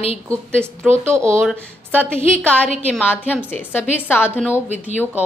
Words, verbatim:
गुप्त स्रोतों और सतही कार्य के माध्यम से सभी साधनों विधियों का